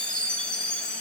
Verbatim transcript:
(no speech)